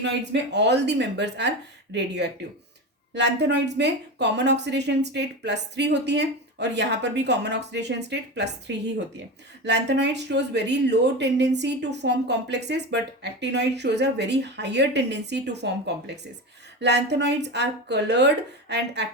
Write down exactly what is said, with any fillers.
Lanthanoids में all the members are radio active. Lanthanoids में common oxidation state plus three होती है और यहाँ पर भी common oxidation state plus three ही होती है। Lanthanoid shows very low tendency to form complexes but actinoid shows a very higher tendency to form complexes. Lanthanoids are coloured and